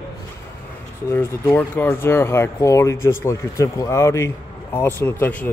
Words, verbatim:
So there's the door guards there, high quality, just like your typical Audi. Awesome attention to